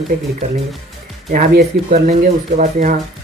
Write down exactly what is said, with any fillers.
पे क्लिक कर लेंगे, यहाँ भी स्किप कर लेंगे। उसके बाद यहाँ